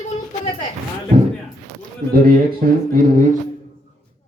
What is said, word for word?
The reaction in which